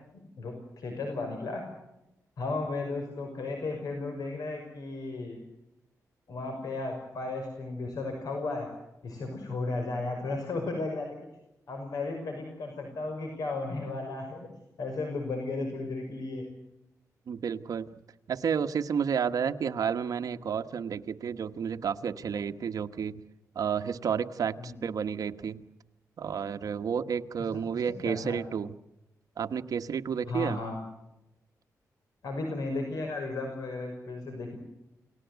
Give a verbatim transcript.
Theatre बाहर निकला। हाँ मैं दोस्तों खड़े थे, फिर लोग देख रहे हैं कि वहाँ पे यार फायर एक्सटिंग्विशर रखा हुआ है, इससे कुछ हो ना जाए यार, थोड़ा सा हो लग जाए। अब मैं भी प्रेडिक्ट कर सकता हूँ कि क्या होने वाला है। ऐसे हम लोग बन गए थे थोड़ी देर के लिए। बिल्कुल। ऐसे उसी से मुझे याद आया कि हाल में मैंने एक और फिल्म देखी थी जो कि मुझे काफ़ी अच्छी लगी थी, जो कि हिस्टोरिक फैक्ट्स पे बनी गई थी। और वो एक ऐसा मूवी है, ऐसा क्या था? केसरी टू। आपने केसरी टू देखी हाँ है? हाँ, अभी तो नहीं देखी है यार, एग्जाम वगैरह की वजह से देखी।